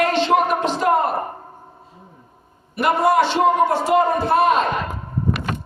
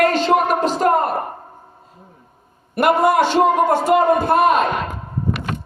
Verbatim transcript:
Shuang the pastor. Nam la shuang the pastor on high.